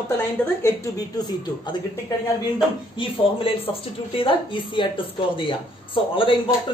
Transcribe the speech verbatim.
ലൈൻ്റെ A to B to C to അത് കിട്ടിക്കഴിഞ്ഞാൽ വീണ്ടും ഈ ഫോർമുലയിൽ സബ്സ്റ്റിറ്റ്യൂട്ട് ചെയ്താൽ ഈസി ആയിട്ട് സ്കോർ ചെയ്യാം. സോ വളരെ ഇമ്പോർട്ടന്റ്